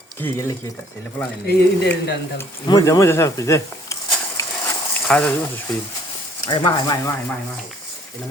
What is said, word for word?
কি গেলে কি এটা ছেলে পোলা নেই এই ইন্ডিয়া ইন্ডিয়া ডাল মজা মজা সব দে খাওয়া যাবে সুস্পি আরে মাই মাই মাই মাই মাই